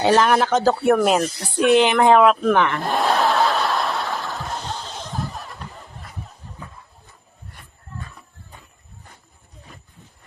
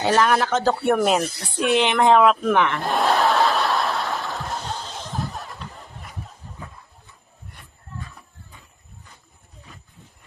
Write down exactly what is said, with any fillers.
Kailangan naka-document kasi mahirap na.